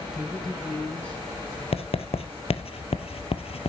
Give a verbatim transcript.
Activities